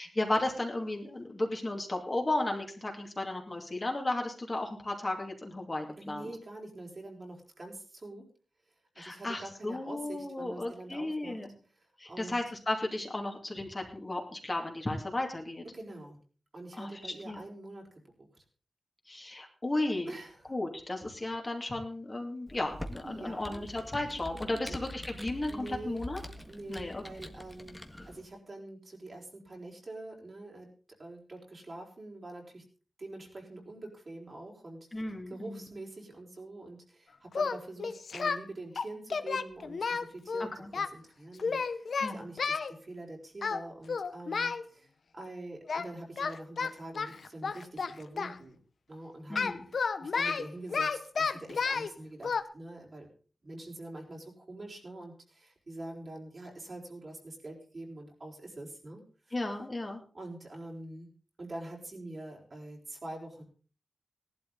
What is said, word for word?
Ja, war das dann irgendwie 'n 'n wirklich nur 'n Stopover und am nächsten Tag ging's weiter nach Neuseeland oder hattest du da auch 'n paar Tage jetzt in Hawaii Ne, geplant? gar nicht. Neuseeland war noch z ganz zu. Also, ich hatte Ach gar keine Aussicht, wann so, Neuseeland okay. aufmacht Das und heißt, es war für dich auch noch zu dem Zeitpunkt überhaupt nicht klar, wann die Reise weitergeht? Genau. Und ich Oh, hatte bei ihr verstehe. einen Monat gebucht. Ui, gut, das ist ja dann schon, ähm, ja, 'n 'n 'n Ja. ordentlicher Zeitraum. Und da bist du wirklich geblieben den kompletten Ne, Monat? ne, Ne, okay. weil, ähm also, ich habe dann so die ersten paar Nächte, ne, äh, d äh, dort geschlafen, war natürlich dementsprechend unbequem auch und Mhm, mhm. geruchsmäßig und so und habe dann aber versucht, meine Liebe den Tieren zu geben und mich auf die Tiere zu Okay. konzentrieren und ist ja auch nicht das der Fehler der Tiere und, ähm, ei und dann habe ich aber nach 'n paar Tagen wirklich dann richtig überwunden, ne, und habe Mhm. mich dann mit ihr hingesetzt und ich hatte echt Angst und mir gedacht, ne weil Menschen sind ja manchmal so komisch, ne, und die sagen dann: „Ja, ist halt so, du hast mir das Geld gegeben und aus ist es“, ne? Ja, ja. Und, ähm und dann hat sie mir, äh, zwei Wochen